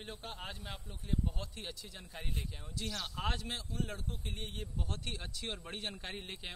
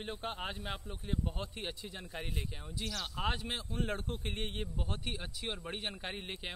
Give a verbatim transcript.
लोग का आज मैं आप लोग के लिए बहुत ही अच्छी जानकारी लेके आया हूँ। जी हाँ, आज मैं उन लड़कों के लिए ये बहुत ही अच्छी और बड़ी जानकारी लेके आया हूँ